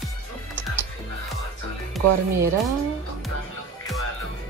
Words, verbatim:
गर्मी हेर